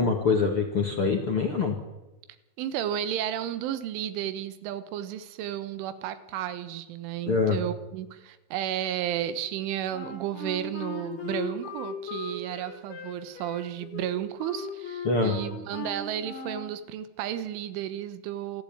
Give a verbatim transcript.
Uma coisa a ver com isso aí também ou não? Então, ele era um dos líderes da oposição do apartheid, né? Então, É. é, tinha o governo branco, que era a favor só de brancos, e o É. Mandela, ele foi um dos principais líderes do